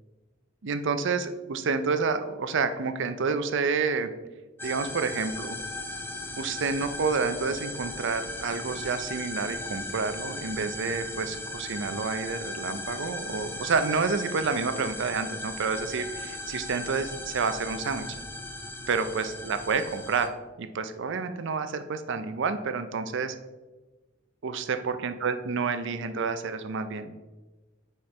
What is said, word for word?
Y entonces, usted entonces, ah, o sea, como que entonces usted, digamos, por ejemplo, usted no podrá entonces encontrar algo ya similar y comprarlo en vez de, pues, cocinarlo ahí de relámpago, o o sea, no es decir, pues, la misma pregunta de antes, ¿no? Pero es decir, si usted entonces se va a hacer un sándwich, pero, pues, la puede comprar y, pues, obviamente no va a ser, pues, tan igual, pero entonces, ¿usted por qué entonces no elige entonces hacer eso más bien?